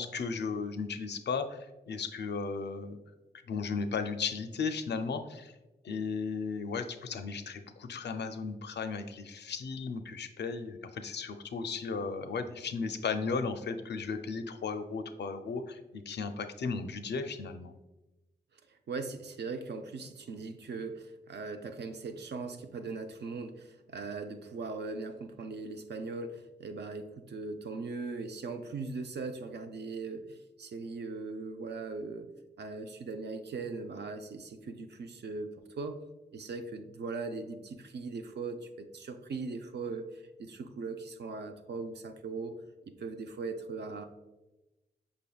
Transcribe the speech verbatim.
ce que je je n'utilise pas et ce que, heu, que dont je n'ai pas d'utilité finalement et ouais, du coup, ça m'éviterait beaucoup de frais Amazon Prime avec les films que je paye. En fait, c'est surtout aussi, heu, ouais, des films espagnols, en fait, que je vais payer trois euros, trois euros et qui impactaient mon budget finalement. Ouais, c'est c'est vrai qu'en plus, si tu me dis que, heu, tu as quand même cette chance qui est pas donnée à tout le monde, heu, de pouvoir, heu, bien comprendre l'es l'espagnol et bah, écoute, heu, tant mieux et si en plus de ça, tu regardes des, heu, séries, heu, voilà, heu, à sud-américaines, bah, c'est c'est que du plus, heu, pour toi et c'est vrai que d voilà, des des petits prix, des fois, tu peux être surpris, des fois, heu, des trucs où là, qui sont à trois ou cinq euros, ils peuvent des fois être à